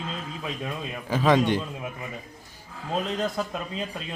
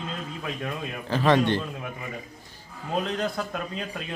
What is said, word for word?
ਵੀਹ ਬਾਈ ਦਿਨ ਹੋਏ ਆ। ਹਾਂਜੀ ਮੁੱਲ ਇਹਦਾ ਸੱਤਰ ਪਝੱਤਰ